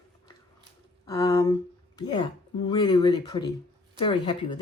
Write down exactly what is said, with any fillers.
Um, yeah, really, really pretty. Very happy with it.